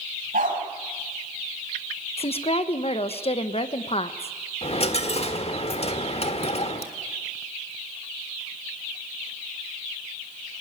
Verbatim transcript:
Some scraggy myrtles stood in broken pots.